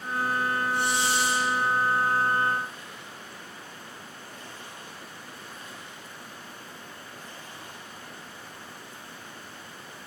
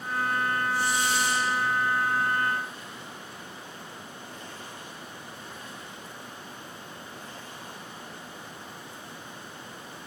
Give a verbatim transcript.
(no speech)